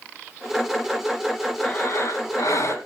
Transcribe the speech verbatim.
(no speech)